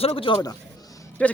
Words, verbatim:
কিছু হবে না।